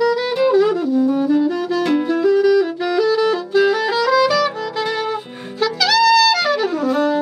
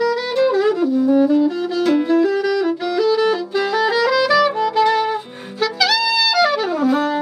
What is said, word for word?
(no speech)